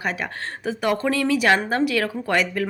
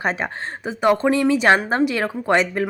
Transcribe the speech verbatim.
খাঁচা। তো তখনই আমি জানতাম যে এরকম কয়েদ বেল